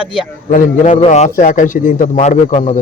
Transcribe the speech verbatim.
ಸಾಧ್ಯ. ನಿಮ್ಗೆ ಏನಾದ್ರು ಆಸೆ ಆಕಾಂಕ್ಷೆ ಇದೆ ಇಂಥದ್ದು ಮಾಡ್ಬೇಕು ಅನ್ನೋದು?